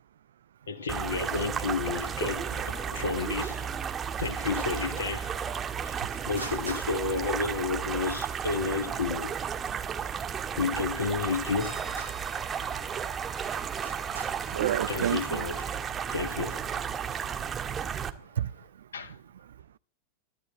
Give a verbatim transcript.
And T, we are going to study from the H P thirty-eight. Also, before having a witness, I would like to be open with you. Yeah, thank you. Thank you.